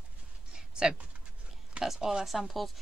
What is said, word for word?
So that's all our samples.